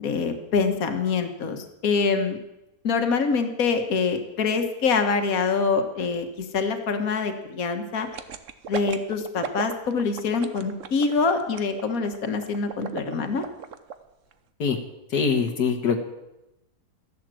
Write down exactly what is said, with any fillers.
de pensamientos. Em, normalmente, eh, ¿crees que ha variado, eh, quizás la forma de crianza de tus papás, cómo lo hicieron contigo y de cómo lo están haciendo con tu hermana? Sí, sí, sí, creo